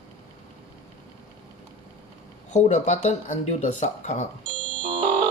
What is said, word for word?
Hold the button until the sound comes out.